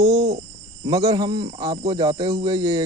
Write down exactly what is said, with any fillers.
तो मगर हम आपको जाते हुए ये